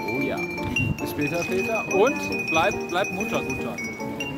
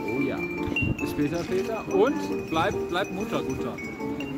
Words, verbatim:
Oh ja. Bis später, Peter. Und bleib, bleib munter, Gunther.